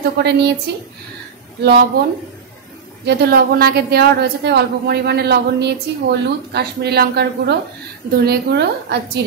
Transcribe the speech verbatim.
তো করে নিয়েছি লবণ, যেহেতু লবণ আগে দেওয়া রয়েছে তাই অল্প পরিমাণে লবণ নিয়েছি, হলুদ, কাশ্মীরি লঙ্কার গুঁড়ো, ধনে গুঁড়ো আর জিরে